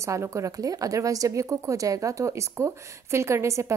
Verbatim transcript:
मसालों को रख लें, अदरवाइज जब ये कुक हो जाएगा तो इसको फिल करने से